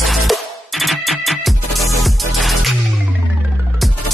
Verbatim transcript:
(no speech)